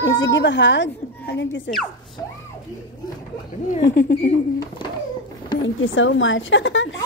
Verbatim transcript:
Easy, give a hug. Hug and kisses. Thank you so much.